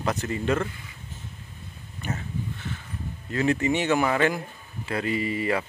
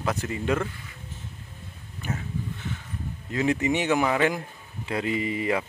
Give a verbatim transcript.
empat silinder. Nah, unit ini kemarin dari apa